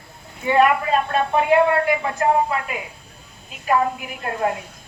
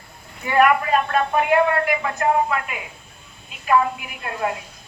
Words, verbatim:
કે આપણે આપણા પર્યાવરણને બચાવવા માટે એ કામગીરી કરવાની છે.